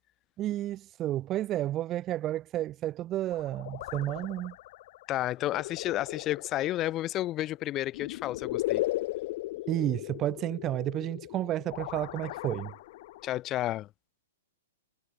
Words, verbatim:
Isso, pois é, eu vou ver aqui agora que sai, sai toda semana, né? Tá, então assiste, assiste aí o que saiu, né? Eu vou ver se eu vejo o primeiro aqui e eu te falo se eu gostei. Isso, pode ser então. Aí depois a gente se conversa pra falar como é que foi. Tchau, tchau.